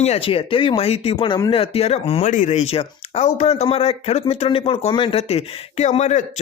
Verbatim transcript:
છે તેવી માહિતી પણ અમને અત્યારે મળી રહી છે। આ ઉપરાંત અમારા એક ખેડૂત મિત્રોની પણ કોમેન્ટ હતી કે અમારે